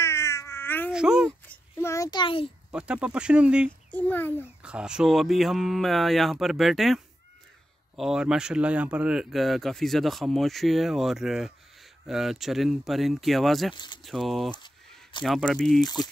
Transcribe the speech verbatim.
Show पता पापा शुनुमदी हाँ। सो अभी हम यहाँ पर बैठे हैं और माशाल्लाह यहाँ पर काफ़ी ज़्यादा खामोशी है और चरिंद परिंद की आवाज़ है। सो यहाँ पर अभी कुछ